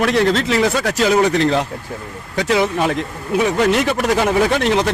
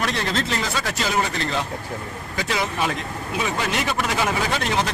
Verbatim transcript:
எங்க வீட்டுல கட்சி அலுவலகத்திலீங்களா? கட்சி அலுவலகம் கட்சி அலுவலகம் நாளைக்கு உங்களுக்கு நீக்கப்பட்டதுக்கான விளக்கம் நீங்க